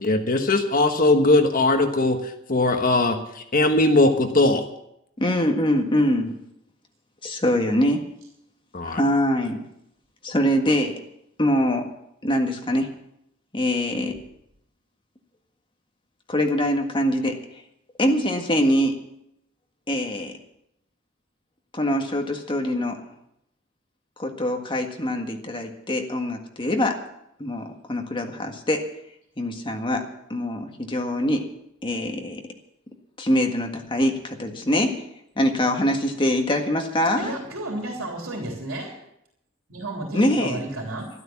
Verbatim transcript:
Yeah, this is also a good article for uh Ami Mokoto. うんうんうん。そうよね。はい。それでもう何ですかね。えー、これぐらいの感じで M 先生に、えー、このショートストーリーのことをかいつまんでいただいて、音楽といえばもうこのクラブハウスでエミさんはもう非常に、えー、知名度の高い方ですね。何かお話ししていただけますか？今日は皆さん遅いんですね。日本も天気が悪いかな。